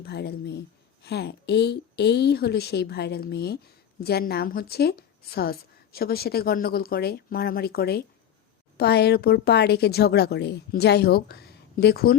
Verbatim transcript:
Viral মেয়ে। হ্যাঁ, এই এই হলো সেই ভাইরাল মেয়ে যার নাম হচ্ছে সস। সবার সাথে গন্ডগোল করে, মারামারি করে, পায়ের ওপর পা রেখে ঝগড়া করে। যাই হোক, দেখুন